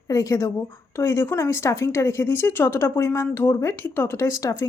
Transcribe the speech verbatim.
রেখে দেবো। তো এই দেখুন আমি স্টাফিংটা রেখে দিয়েছি, যতটা পরিমাণ ধরবে ঠিক ততটাই স্টাফিং